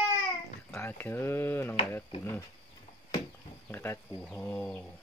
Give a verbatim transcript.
Cá cứ nó là cá củ nữa, là cá củ hồ.